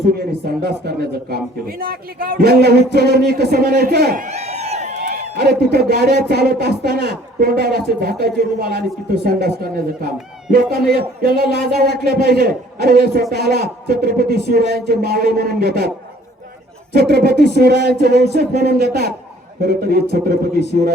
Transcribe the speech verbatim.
सुनेने संडास करण्याचं काम केलं. यांना उच्चवर्णीय कसं म्हणायचं? अरे तिथं गाड्या चालत असताना तोंडावर असे झाकायचे रुमाल आणि तिथं संडास करण्याचं काम. लोकांना याला लाजा वाटल्या पाहिजे. अरे हे स्वतःला छत्रपती शिवरायांचे मावळे म्हणून घेतात, छत्रपती शिवरायांचे वंशज म्हणून घेतात. खरं तर हे छत्रपती शिवराय